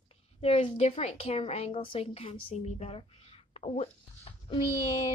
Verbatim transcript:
there's different camera angles so you can kind of see me better. Me